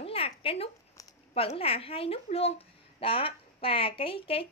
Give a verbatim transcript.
là cái nút vẫn là hai nút luôn đó, và cái cái